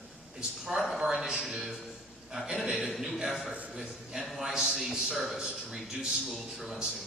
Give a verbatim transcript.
It's part of our initiative, uh, innovative new effort with N Y C Service to reduce school truancy.